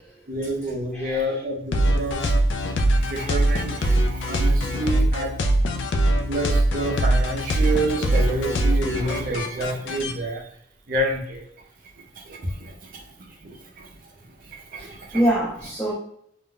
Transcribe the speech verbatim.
Learn over there a different different honesty and plus the financial stability isn't exactly gu- guaranteed. Yeah, so